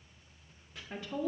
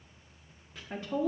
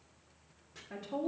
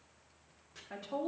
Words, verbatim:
I told